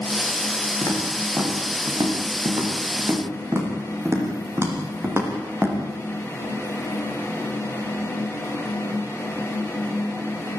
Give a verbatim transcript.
(no speech)